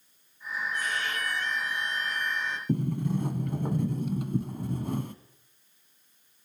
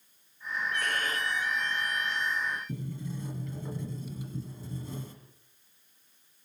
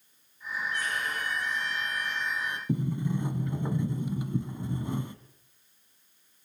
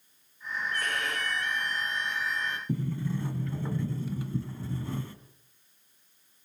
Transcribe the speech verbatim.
(no speech)